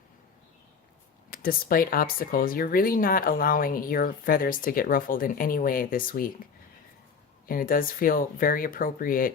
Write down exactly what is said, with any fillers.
despite obstacles. You're really not allowing your feathers to get ruffled in any way this week. And it does feel very appropriate